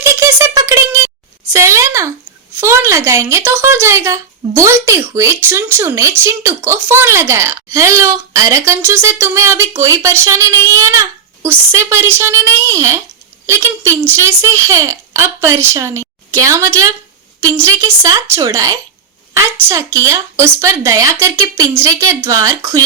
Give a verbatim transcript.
के कैसे पकड़ेंगे? सेलेना, फोन लगाएंगे तो हो जाएगा। बोलते हुए चुनचू ने चिंटू को फोन लगाया। हेलो, अरे कंचू से तुम्हें अभी कोई परेशानी नहीं है ना? उससे परेशानी नहीं है, लेकिन पिंजरे से है अब परेशानी। क्या मतलब? पिंजरे के साथ छोड़ा है? अच्छा किया, उस पर दया करके पिंजरे के द्वार खुले